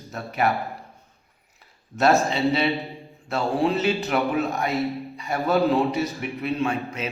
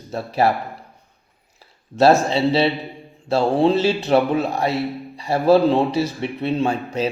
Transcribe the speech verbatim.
the cap. Thus ended the only trouble I ever noticed between my parents.